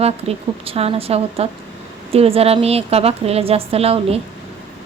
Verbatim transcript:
भाकरी खूप छान अशा होतात. तीळ जरा मी एका भाकरीला जास्त लावली